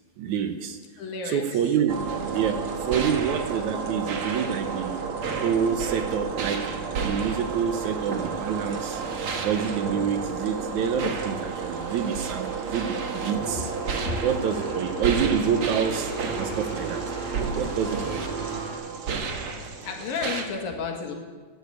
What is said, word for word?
lyrics. So for Lyrics. you, yeah, for you, what exactly is it? Is it like the whole setup, like the musical setup, the balance, or is it the lyrics? Is it there are a lot of things actually? Is it the sound? Is it the beats? What does it for you? Or is it the vocals and stuff like that? What does it for you? I've never really thought about it